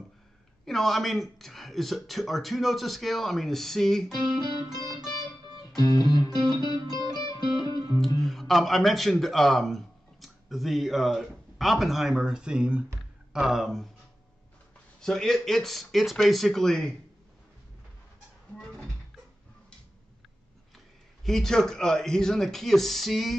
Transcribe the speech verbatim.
you know, I mean, is it two, are two notes a scale? I mean, is C? Um, I mentioned um, the uh, Oppenheimer theme. Um, so it, it's it's basically he took uh, he's in the key of C.